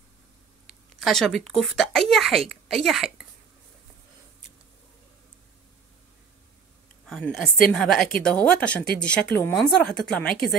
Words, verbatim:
خشبة كفتة، اي حاجة اي حاجة. هنقسمها بقى كده اهوت عشان تدي شكل ومنظر، هتطلع معاكي زي